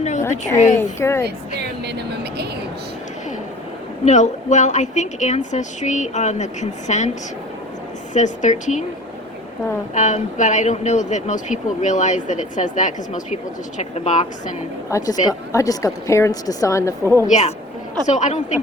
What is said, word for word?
know the okay, truth. Good. Is there a minimum age? No. Well, I think Ancestry on the consent says thirteen. Oh. Um, but I don't know that most people realize that it says that because most people just check the box and I just fit. got I just got the parents to sign the forms. Yeah. So I don't think